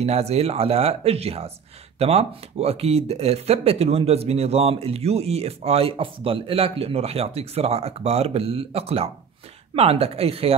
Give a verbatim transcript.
نازل على الجهاز. تمام. واكيد ثبت الويندوز بنظام اليو اي اف اي افضل لك لانه راح يعطيك سرعة اكبر بالاقلاع. ما عندك اي خيار